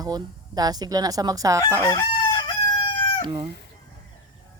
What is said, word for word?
Dasig lang na sa magsaka oh. Oh.